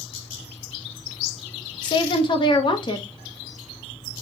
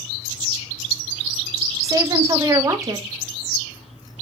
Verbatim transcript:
Save until they are wanted.